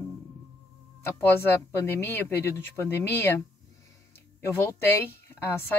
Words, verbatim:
após a pandemia, o período de pandemia, eu voltei a sair